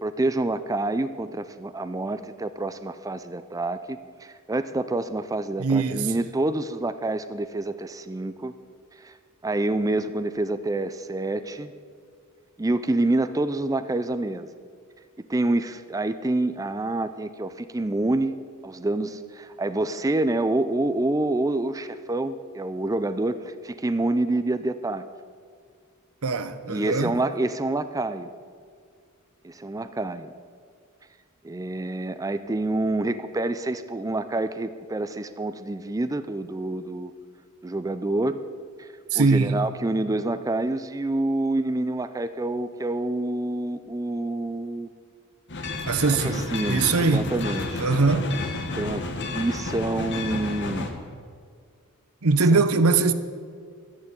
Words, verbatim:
Protejam o lacaio contra a morte até a próxima fase de ataque. Antes da próxima fase de ataque, Isso. elimine todos os lacaios com defesa até cinco. Aí o mesmo com defesa até sete. E o que elimina todos os lacaios à mesa. E tem um... Aí tem... Ah, tem aqui, ó. Fica imune aos danos... Aí você, né, o, o, o, o chefão, que é o jogador, fica imune de, de ataque. Ah, e esse é, um, esse é um lacaio. Esse é um lacaio. É, aí tem um recupere seis, um lacaio que recupera seis pontos de vida do, do, do, do jogador. Sim. O general que une dois lacaios e o elimine um lacaio que é o que é o, o... assessor. Assassino. Isso aí. Exatamente. Uhum. Então, e são... Entendeu que vai ser...